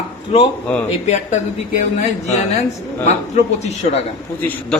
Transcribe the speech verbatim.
মাত্র এই পেয়ারটা যদি কেউ নেয় জিএনএন্স মাত্র পঁচিশশো টাকা। পঁচিশশো